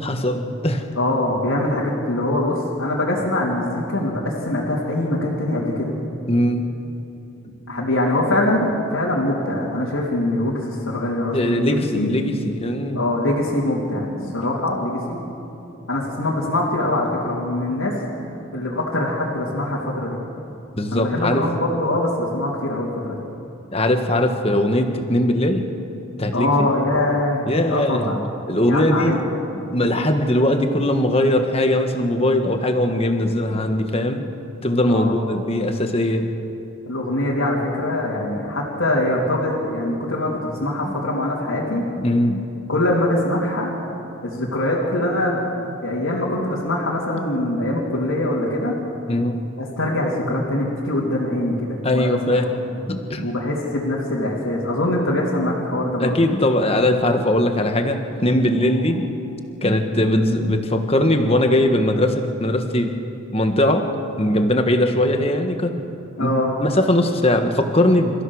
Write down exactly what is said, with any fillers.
حصل. اه بيعمل حاجات اللي هو، بص انا باجي اسمع المزيكا ما بقاش سمعتها في اي مكان تاني قبل كده. امم. حبي يعني هو فعلا فعلا مبدع. انا شايف ان ويجز الصراحه، ليجسي ليجسي. اه ليجاسي مبدع الصراحه، ليجاسي. انا اساسا بسمعه كتير قوي على فكره، من الناس اللي باكتر حد بسمعها الفتره دي. انا بالظبط. بحب عارف اسمعه برضه اه، بس بسمعه كتير قوي الفتره دي. عارف عارف اغنيه اتنين بالليل بتاعت اه ليجسي. ياه، اه ياه، طبعا. الاغنيه يعني دي عارف. ما لحد دلوقتي كل ما اغير حاجه مثلا موبايل او حاجه اقوم جاي منزلها عندي، فاهم؟ تفضل موجوده، اه دي اساسيه. الأغنية دي على فكرة يعني حتى يرتبط، يعني كتر ما كنت بسمعها في فترة معينة في حياتي، امم. كل ما أجي أسمعها الذكريات اللي أنا أيام ما كنت بسمعها مثلا من أيام الكلية ولا كده، امم. أسترجع الذكريات تاني بتيجي قدام عيني كده ايوه وأسمع، فاهم. وبحس بنفس الإحساس. أظن أنت بيحصل معاك الحوار ده برضه. اكيد طبعا. عارف عارف اقول لك على حاجه، اتنين بالليل دي كانت بتز- بتفكرني وانا جاي بالمدرسه. كانت مدرستي في منطقه من جنبنا بعيده شويه، هي يعني كانت آه مسافه نص ساعه. بتفكرني